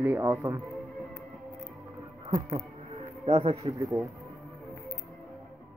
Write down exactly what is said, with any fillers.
Really awesome. That's actually pretty cool.